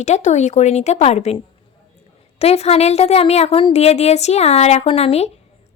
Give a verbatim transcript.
এটা তৈরি করে নিতে পারবেন। তো এই ফানেলটাতে আমি এখন দিয়ে দিয়েছি আর এখন আমি